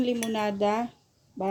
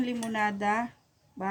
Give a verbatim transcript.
limonada.